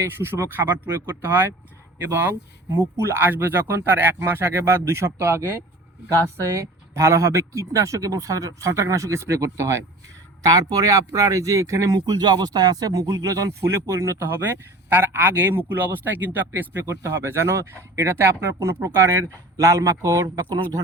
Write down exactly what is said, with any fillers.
সুষম খাবার প্রয়োগ করতে হয় এবং মুকুল আসবে যখন তার এক মাস আগে বা দুই সপ্তাহ আগে গাছে ভালোভাবে কীটনাশক এবং ছত্রাকনাশক স্প্রে করতে হয়। তারপরে আপনার এই যে এখানে মুকুল যে অবস্থায় আছে, মুকুলগুলো যখন ফুলে পরিণত হবে তার আগে মুকুল অবস্থায় কিন্তু একটা স্প্রে করতে হবে, যেন এটাতে আপনার কোনো প্রকারের লাল মাকড় বা কোনো ধরনের